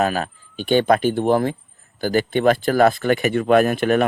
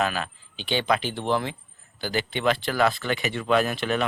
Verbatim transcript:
না, একেই পাঠিয়ে দেবো আমি। তো দেখতে পাচ্ছ লাস্টকালে খেজুর পাড়ার জন্য চলে এলাম।